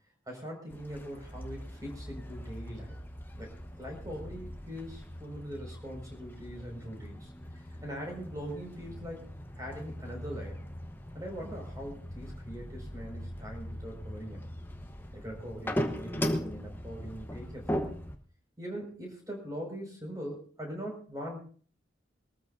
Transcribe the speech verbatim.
I start thinking about how it fits into daily life. Like life already feels full with the responsibilities and routines, and adding blogging feels like adding another layer. And I wonder how these creators manage time without burning out, like recording, editing, and uploading take effort. Even if the blog is simple, I do not want